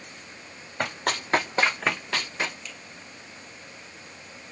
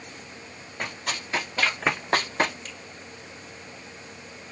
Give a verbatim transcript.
(no speech)